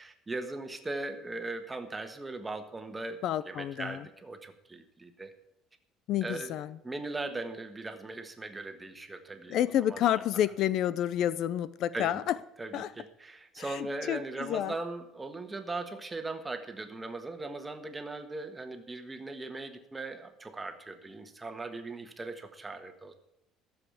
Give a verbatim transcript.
Yazın, işte, eee, tam tersi böyle balkonda yemek Balkonda. yerdik. O çok keyifliydi. Ne Eee, güzel. menüler de, hani, biraz mevsime göre değişiyor tabii E, o tabii karpuz zamanlarda. ekleniyordur yazın mutlaka. Tabii ki, tabii ki. Sonra, hani, Çok güzel. Ramazan olunca daha çok şeyden fark ediyordum Ramazan'ı. Ramazan'da genelde, hani, birbirine yemeğe gitme a çok artıyordu. İnsanlar birbirini iftara çok çağırırdı o